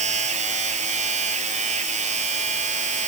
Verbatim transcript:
(no speech)